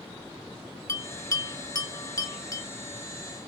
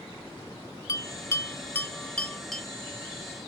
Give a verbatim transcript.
(no speech)